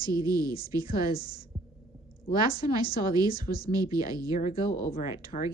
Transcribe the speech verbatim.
see these, because last time I saw these was maybe a year ago over at Target.